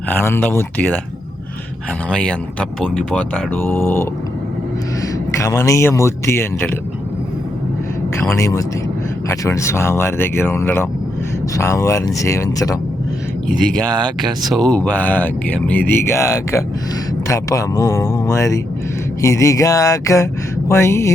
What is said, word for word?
ఆనందమూర్తి కదా, అన్నమయ్య ఎంత పొంగిపోతాడు. కమనీయమూర్తి అంటాడు, కమనీయమూర్తి. అటువంటి స్వామివారి దగ్గర ఉండడం, స్వామివారిని సేవించడం, ఇదిగాక సౌభాగ్యం, ఇదిగాక తపము, మరి ఇదిగాక వై